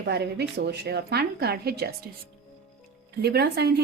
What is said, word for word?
बारे में भी सोच रहे हैं। और फाइनल कार्ड है जस्टिस। लिब्रा साइन है